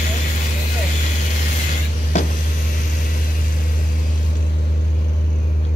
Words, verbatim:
(no speech)